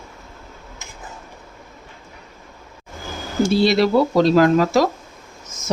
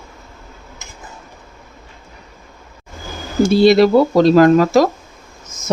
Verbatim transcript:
দিয়ে দেবো পরিমাণ মতো